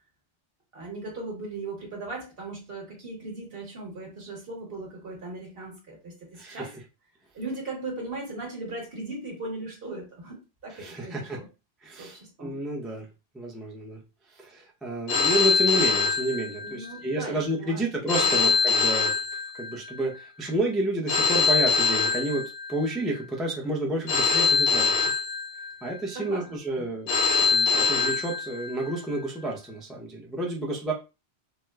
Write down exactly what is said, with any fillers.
Они готовы были его преподавать, потому что какие кредиты, о чём вы? Это же слово было какое-то американское. То есть это сейчас люди, как бы, понимаете, начали брать кредиты и поняли, что это. Так это произошло с обществом. Ну да, возможно, да. А, ну, но тем не менее тем не менее. То есть, Ну да, если я даже не понимаю. кредиты, просто вот как бы как бы чтобы потому что многие люди до сих пор боятся денег. Они вот получили их и пытаются как можно больше быстрее от них избавиться. А это сильно Согласна. тоже, как бы, потом влечет, э, нагрузку на государство на самом деле. Вроде бы государ